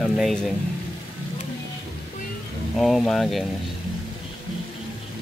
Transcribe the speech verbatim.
Amazing. Oh my goodness.